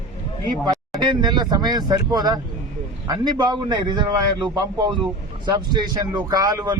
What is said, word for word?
ఈ పదిహేను నెలల సమయం సరిపోదా? అన్ని బాగున్నాయి, రిజర్వాయర్లు, పంప్ హౌస్, సబ్ స్టేషన్లు, కాలువలు.